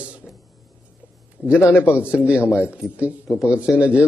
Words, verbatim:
ਜਿਨ੍ਹਾਂ ਨੇ ਭਗਤ ਸਿੰਘ ਦੀ ਹਮਾਇਤ ਕੀਤੀ। ਕਿਉਂ ਭਗਤ ਸਿੰਘ ਨੇ ਜੇਲ੍ਹ